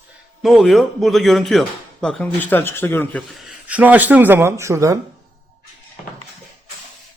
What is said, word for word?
Ne oluyor? Burada görüntü yok. Bakın dijital çıkışta görüntü yok. Şunu açtığım zaman şuradan